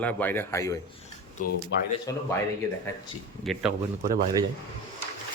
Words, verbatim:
বাইরে হাইওয়ে। তো বাইরে চলো, বাইরে গিয়ে দেখাচ্ছি। গেটটা ওপেন করে বাইরে যাই।